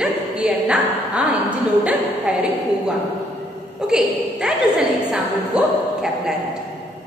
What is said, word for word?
ഈ എണ്ണ ആ എഞ്ചിനിലോട്ട് കയറി പോവുകയാണ്. Okay, that is an example for capillarity.